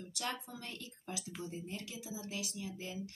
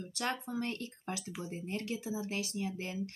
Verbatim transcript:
Очакваме и каква ще бъде енергията на днешния ден,